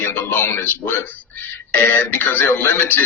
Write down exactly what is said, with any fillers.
and the loan is with. And because they're limited